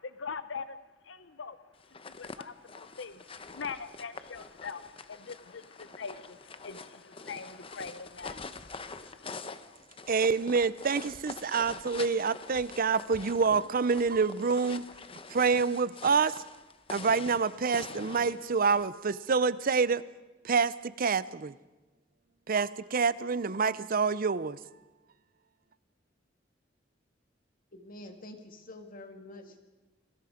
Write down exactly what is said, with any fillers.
The God that is able to do impossible things. Manifest yourself in this dispensation. In Jesus' name we pray. Amen. Thank you, Sister Atalie. I thank God for you all coming in the room, praying with us. And right now I'm going to pass the mic to our facilitator, Pastor Catherine. Pastor Catherine, the mic is all yours. Amen. Thank you so very much,